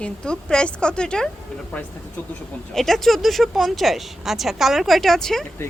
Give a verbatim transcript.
কিন্তু প্রাইস কত এটার? এটা প্রাইস থাকে চোদ্দোশো পঞ্চাশ। এটা চোদ্দোশো পঞ্চাশ। আচ্ছা, কালার কয়টা আছে? একটাই